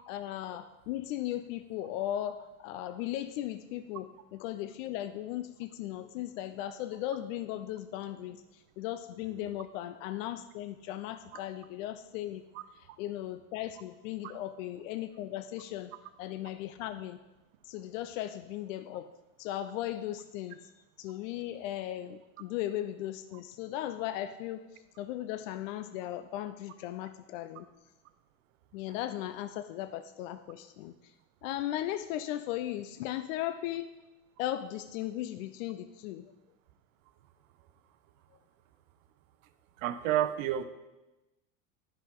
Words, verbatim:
uh, meeting new people or uh, relating with people because they feel like they won't fit in or things like that. So they just bring up those boundaries. They just bring them up and announce them dramatically. They just say it, you know, try to bring it up in any conversation that they might be having. So they just try to bring them up to avoid those things, to really um, do away with those things. So that's why I feel some people just announce their boundaries dramatically. Yeah, that's my answer to that particular question. Um, my next question for you is: can therapy help distinguish between the two? Can therapy help?